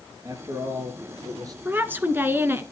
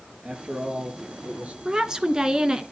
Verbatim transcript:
After all, it was... Perhaps when Diana